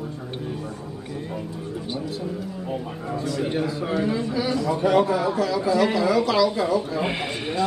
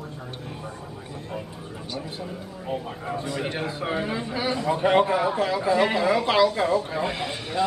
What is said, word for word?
Okay, okay, okay, okay, okay, okay, okay, okay, okay.